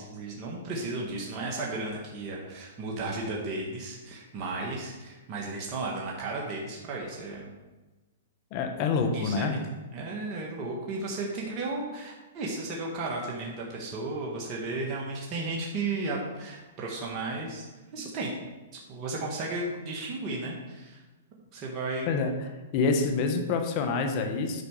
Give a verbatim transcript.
Eles não precisam disso, não é essa grana que ia mudar a vida deles, mas, mas eles estão lá dando a cara deles pra isso. É, É, é louco, isso né? é, é, é louco. E você tem que ver o. É isso, você vê o caráter mesmo da pessoa, você vê realmente tem gente que. a- profissionais. Isso tem. Tipo, você consegue distinguir, né? Você Pois vai. é. E esses mesmos profissionais aí